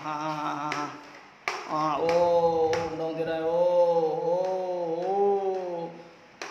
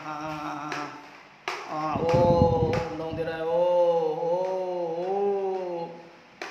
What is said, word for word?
아, 오, 너무 되나요? 오, 오,